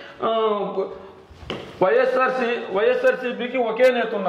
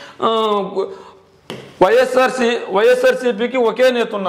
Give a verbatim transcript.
YSRC వైఎస్ఆర్సీపీకి ఒకే నేత ఉన్నారు.